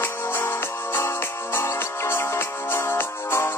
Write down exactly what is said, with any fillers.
(no speech)